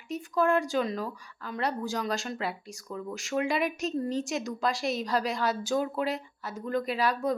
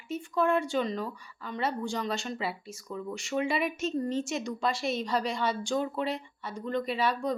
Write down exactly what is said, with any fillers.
Active করার জন্য আমরা ভুজঙ্গাসন প্র্যাকটিস করব। শোল্ডারের ঠিক নিচে দুপাশে এইভাবে হাত জোর করে হাতগুলোকে রাখবো